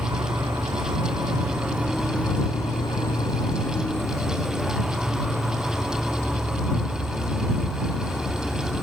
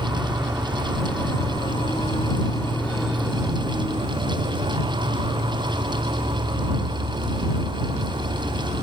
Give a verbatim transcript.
(no speech)